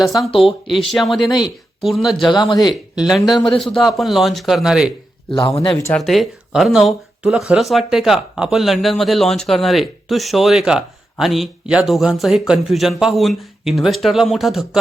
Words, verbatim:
सांगतो एशियामध्ये नाही पूर्ण जगामध्ये लंडनमध्ये सुद्धा आपण लॉन्च करणार आहे. लावण्या विचारते, अर्णव तुला खरंच वाटतंय का आपण लंडनमध्ये लॉन्च करणार आहे, तू शुअर आहे का? आणि या दोघांचं हे कन्फ्युजन पाहून इन्व्हेस्टरला मोठा धक्का